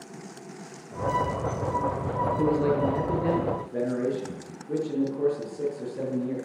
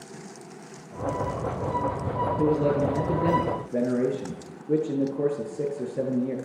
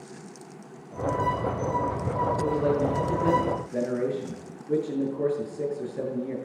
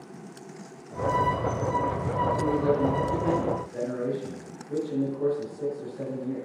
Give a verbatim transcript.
Veneration, which in the course of six or seven years